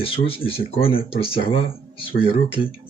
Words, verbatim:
Ісус із ікони простягла свої руки